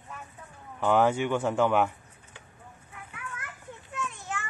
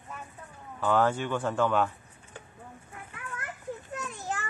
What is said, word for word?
好啊，就过山洞吧。爸爸，我要去这里哦。